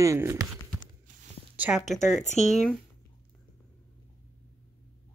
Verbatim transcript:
In chapter thirteen,